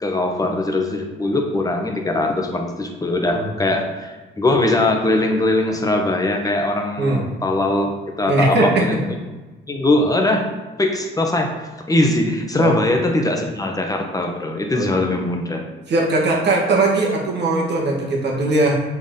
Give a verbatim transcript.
Ke cover tujuh ratus tujuh puluh kurangi tiga ratus, empat ratus tujuh puluh udah kayak gue bisa keliling-keliling Surabaya kayak orang hmm. tolol gitu atau apapun itu. Minggu udah fix selesai, easy. Surabaya itu tidak semahal Jakarta bro, itu jauh lebih mudah. Siap kakak, kakak, ntar lagi aku mau itu ada kegiatan dulu ya.